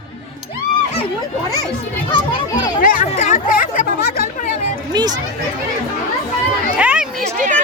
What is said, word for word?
মিষ্টি